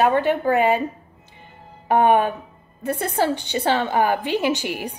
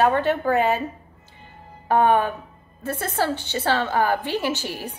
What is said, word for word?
sourdough bread. Uh, this is some, some uh, vegan cheese.